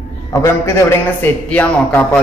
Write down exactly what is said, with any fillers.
അപ്പോൾ നമുക്ക് ഇത് എവിടെയെങ്കിലും സെറ്റ് ചെയ്യാൻ നോക്കാം. അപ്പോൾ